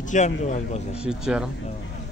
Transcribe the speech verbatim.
십지 않은 거 가져가세요. 십지 않음? 어.